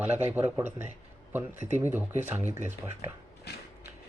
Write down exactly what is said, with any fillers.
मला काही फरक पडत नाही, पण तिथे मी धोके सांगितले स्पष्ट.